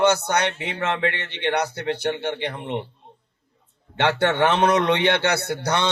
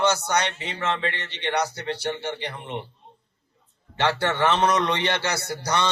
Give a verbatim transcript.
बाबा साहेब भीमराव अम्बेडकर जी के रास्ते पे चल करके हम लोग डॉक्टर राम मनोहर लोहिया का सिद्धांत